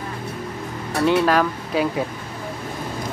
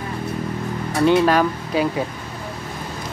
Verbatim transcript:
อันนี้น้ำแกงเผ็ด